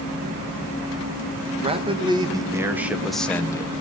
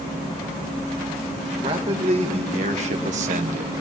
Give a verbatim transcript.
Rapidly the airship ascended.